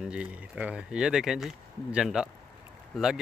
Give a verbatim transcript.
जी ये देखें जी झंडा लग